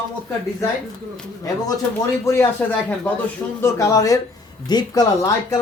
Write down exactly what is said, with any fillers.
চমৎকার ডিজাইন এবং হচ্ছে মণিপুরি আসে দেখেন কত সুন্দর কালারের ডিপ কালার লাইট কালার